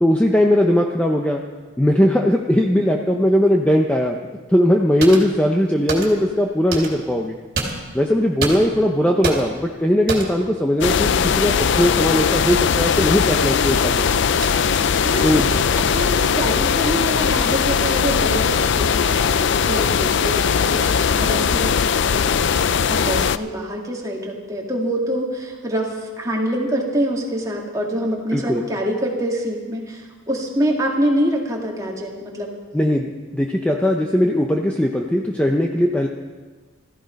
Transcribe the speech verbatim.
तो उसी टाइम मेरा दिमाग खराब हो गया। मैंने कहा अगर एक भी लैपटॉप में अगर मेरा डेंट आया तो तुम्हारी महीनों की सैलरी चली जाएगी, तो इसका पूरा नहीं कर पाओगे। वैसे मुझे बोलना ही थोड़ा बुरा तो लगा, बट कहीं ना कहीं इंसान को समझना चाहिए किसी का पर्सनल सामान ऐसा हो सकता है तो नहीं करना चाहिए। तो बाहर की साइड रखते हैं तो वो तो रफ हैंडलिंग करते हैं उसके साथ, और जो हम अपने साथ बिल्कुल कैरी करते हैं सीट में, उसमें आपने नहीं रखा था गैजेट मतलब? नहीं, देखिए क्या था, जैसे मेरी ऊपर की स्लीपर थी तो चढ़ने के लिए पहले